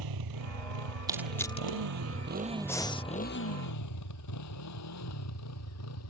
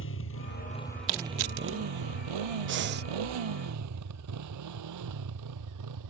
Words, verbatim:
Oh, yes, yeah.